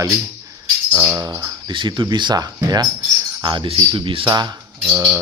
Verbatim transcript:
uh, di situ bisa ya, nah, di situ bisa uh,